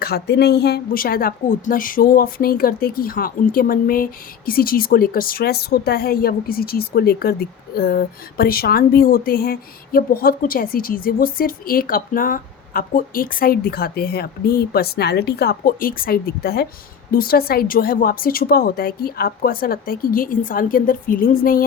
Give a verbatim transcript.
खाते नहीं हैं, वो शायद आपको उतना शो ऑफ नहीं करते कि हाँ उनके मन में किसी चीज़ को लेकर स्ट्रेस होता है या वो किसी चीज़ को लेकर दिक परेशान भी होते हैं या बहुत कुछ ऐसी चीज़ें। वो सिर्फ एक अपना आपको एक साइड दिखाते हैं, अपनी पर्सनैलिटी का आपको एक साइड दिखता है, दूसरा साइड जो है वो आपसे छुपा होता है कि आपको ऐसा लगता है कि ये इंसान के अंदर फीलिंग्स नहीं है।